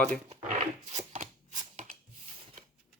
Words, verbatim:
Hadi.